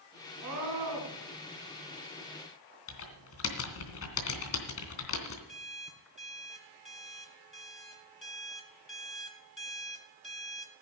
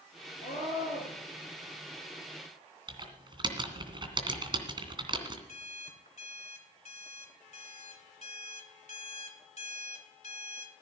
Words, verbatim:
(no speech)